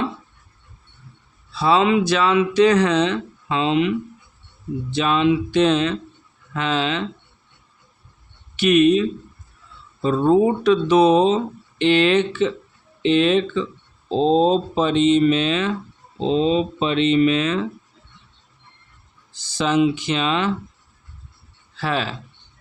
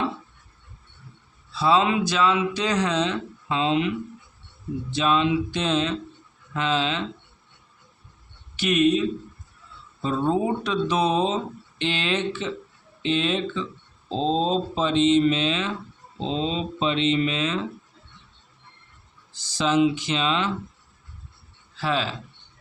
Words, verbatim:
हम जानते हैं हम जानते हैं कि रूट दो एक एक अपरिमेय अपरिमेय संख्या है।